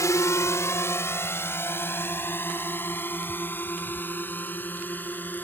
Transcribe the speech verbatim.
(no speech)